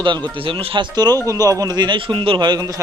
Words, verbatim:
প্রদান করতেছে এবং স্বাস্থ্যেরও কিন্তু অবনতি নেই, সুন্দরভাবে কিন্তু